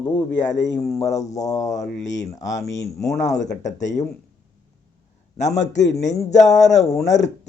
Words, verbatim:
மக்தூபி அலைஹிம் வலல்லாலீன் ஆமீன். மூணாவது கட்டத்தையும் நமக்கு நெஞ்சார உணர்த்தி